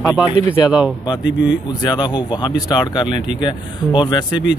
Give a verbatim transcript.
आबादी भी ज़्यादा हो आबादी भी ज़्यादा हो वहाँ भी स्टार्ट कर लें, ठीक है। और वैसे भी